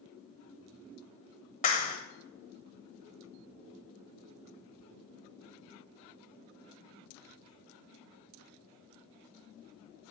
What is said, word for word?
(no speech)